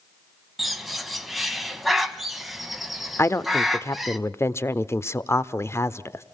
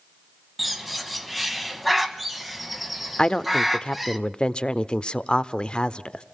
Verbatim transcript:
I don't think the captain would venture anything so awfully hazardous.